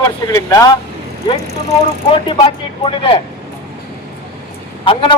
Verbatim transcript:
ವರ್ಷಗಳಿಂದ ಎಂಟು ನೂರು ಕೋಟಿ ಬಾಕಿ ಇಟ್ಕೊಂಡಿದೆ. ಅಂಗನವಾಡಿ